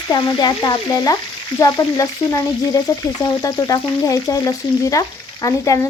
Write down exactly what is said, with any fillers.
त्यामध्ये आता आपल्याला जो आपण लसूण आणि जिऱ्याचा ठेचा होता तो टाकून घ्यायचा आहे, लसूण जिरा, आणि त्यानंतर